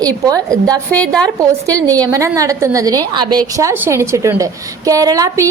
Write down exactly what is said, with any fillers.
ഇപ്പോൾ ദഫേദാർ പോസ്റ്റിൽ നിയമനം നടത്തുന്നതിന് അപേക്ഷ ക്ഷണിച്ചിട്ടുണ്ട്. കേരള പി